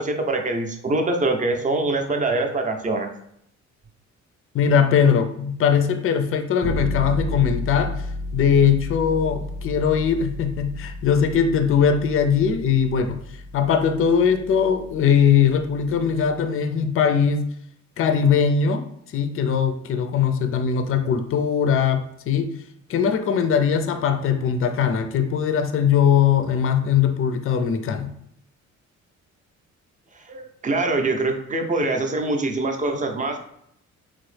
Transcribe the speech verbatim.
ciento para que disfrutes de lo que son unas verdaderas vacaciones. Mira, Pedro, parece perfecto lo que me acabas de comentar. De hecho, quiero ir. Yo sé que te tuve a ti allí y bueno, aparte de todo esto, eh, República Dominicana también es un país caribeño, ¿sí? Quiero, quiero conocer también otra cultura, ¿sí? ¿Qué me recomendarías aparte de Punta Cana? ¿Qué pudiera hacer yo eh, más en República Dominicana? Claro, yo creo que podrías hacer muchísimas cosas más.